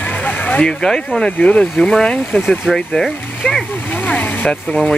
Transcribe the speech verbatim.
Do you guys want to do the Zoomerang since it's right there? Sure. That's the one where